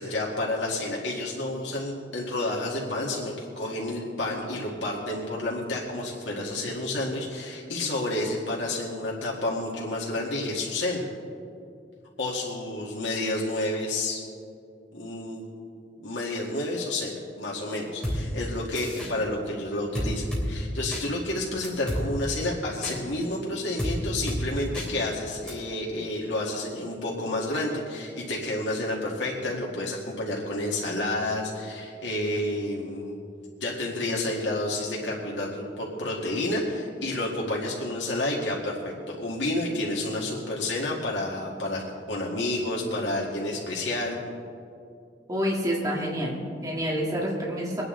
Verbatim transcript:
ya para la cena. Ellos no usan eh, rodajas de pan, sino que cogen el pan y lo parten por la mitad como si fueras a hacer un sándwich y sobre ese pan hacen una tapa mucho más grande y es su cena. O sus medias nueves, mm, medias nueves o cena, más o menos. Es lo que, para lo que ellos lo utilizan. Entonces, si tú lo quieres presentar como una cena, haces el mismo procedimiento, simplemente que haces, eh, eh, lo haces un poco más grande y te queda una cena perfecta. Lo puedes acompañar con ensaladas, eh, ya tendrías ahí la dosis de carbohidrato por proteína y lo acompañas con una ensalada y queda perfecto. Un vino y tienes una super cena para, para con amigos, para alguien especial. Uy, sí, está genial. Genial esa respuesta.